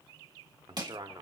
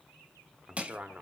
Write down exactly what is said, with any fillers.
I'm sure I'm not.